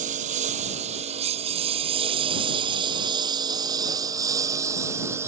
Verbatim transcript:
(no speech)